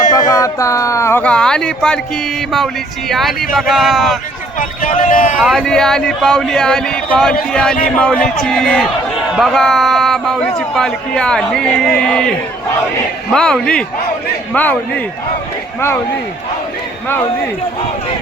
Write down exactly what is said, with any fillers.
बघा आता बघा आली पालखी माऊलीची आली बघा आली आली पावली आली पालखी आली माऊलीची बघा माऊलीची पालखी आली माऊली माऊली माऊली माऊली